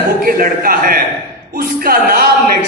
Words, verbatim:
होके लड़का है, उसका नाम